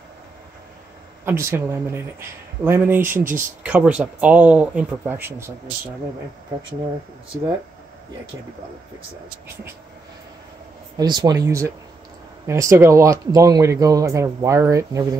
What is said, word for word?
I'm just going to laminate it. Lamination just covers up all imperfections. Like there's a little imperfection there. See that? Yeah, I can't be bothered to fix that. I just want to use it. And I still got a lot, long way to go. I got to wire it and everything.